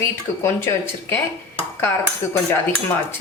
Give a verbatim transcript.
ஸ்வீட்டுக்கு கொஞ்சம் வச்சுருக்கேன், காரத்துக்கு கொஞ்சம் அதிகமாக வச்சுருக்கேன்.